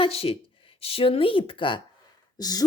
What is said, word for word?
Значить, що нитка